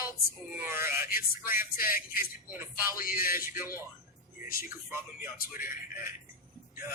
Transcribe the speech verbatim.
or uh, Instagram tag in case people want to follow you as you go on? Yeah, she can follow me on Twitter at